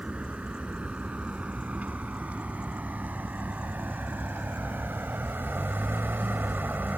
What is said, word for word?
(no speech)